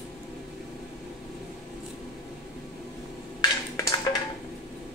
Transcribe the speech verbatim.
(no speech)